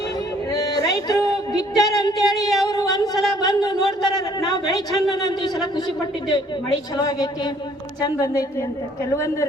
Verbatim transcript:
ರೈತರು ಬಿದ್ದಾರ ಅಂತೇಳಿ ಅವರು ಒಂದ್ಸಲ ಬಂದು ನೋಡ್ತಾರ, ನಾವು ಬೆಳೆ ಚಂದ ಅಂತ ಈ ಸಲ ಖುಷಿ ಪಟ್ಟಿದ್ದೇವೆ, ಮಳೆ ಚಲೋ ಆಗೈತಿ, ಚಂದ ಬಂದೈತಿ ಅಂತ. ಕೆಲವೊಂದು